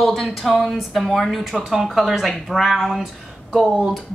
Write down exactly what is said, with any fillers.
golden tones, the more neutral tone colors like browns, gold,